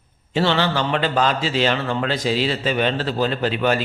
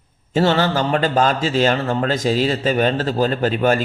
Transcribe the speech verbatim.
എന്ന് പറഞ്ഞാൽ നമ്മുടെ ബാധ്യതയാണ് നമ്മുടെ ശരീരത്തെ വേണ്ടതുപോലെ പരിപാലിക്കുക